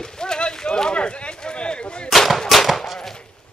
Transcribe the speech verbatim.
Where the hell you going? Robert! Hey, come here.